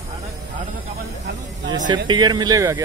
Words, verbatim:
ये safety gear मिलेगा क्या?